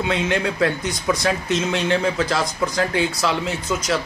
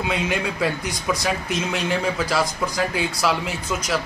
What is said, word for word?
महीने में पैंतीस परसेंट, तीन महीने में पचास परसेंट, एक साल में एक सौ छिहत्तर